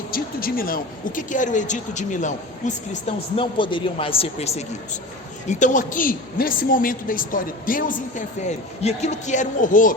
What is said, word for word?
Edito de Milão. O que, que era o Edito de Milão? Os cristãos não poderiam mais ser perseguidos. Então aqui, nesse momento da história, Deus interfere, e aquilo que era um horror,